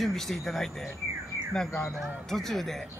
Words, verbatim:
準備していただいて、なんかあの途中で